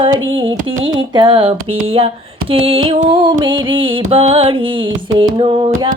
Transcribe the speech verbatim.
रीति तपिया केऊ मेरी बढ़ी से नोया